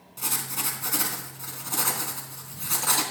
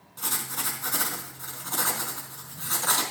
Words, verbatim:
(no speech)